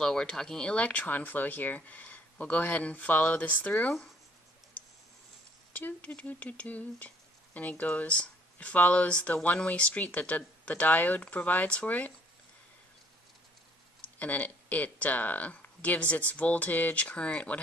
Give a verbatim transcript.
flow. We're talking electron flow here. We'll go ahead and follow this through. Doot, doot, doot, doot, doot. And it goes, it follows the one-way street that the, the diode provides for it. And then it, it uh, gives its voltage, current, what